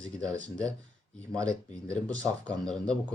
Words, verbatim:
idaresinde ihmal etmeyin derim. Bu safkanların da bu